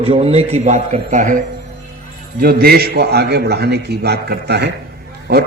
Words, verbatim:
जोड़ने की बात करता है, जो देश को आगे बढ़ाने की बात करता है। और